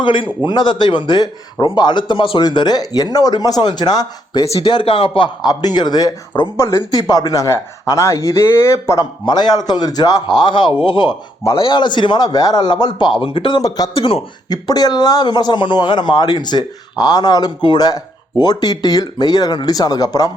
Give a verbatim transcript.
உன்னதத்தை வந்து ரொம்ப அழுத்தமாக சொல்லியிருந்தாரு. என்ன ஒரு விமர்சனம் வந்துச்சுன்னா, பேசிட்டே இருக்காங்கப்பா அப்படிங்கிறது ரொம்ப லென்த்திப்பா அப்படின்னாங்க. ஆனால் இதே படம் மலையாளத்தில் வந்துருச்சா, ஆஹா ஓஹோ மலையாள சினிமானா வேற லெவல்ப்பா, அவங்ககிட்ட நம்ம கற்றுக்கணும் இப்படியெல்லாம் விமர்சனம் பண்ணுவாங்க நம்ம ஆடியன்ஸு. ஆனாலும் கூட ஓடிடியில் மெய்யழகன் ரிலீஸ் ஆனதுக்கப்புறம்